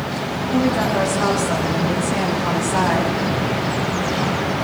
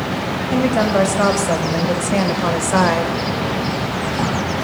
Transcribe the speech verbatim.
Then we duck our stop sign and hit sand upon the side.